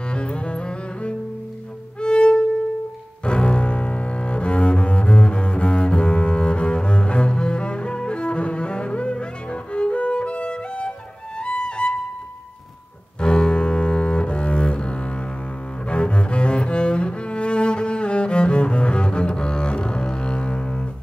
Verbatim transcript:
(no speech)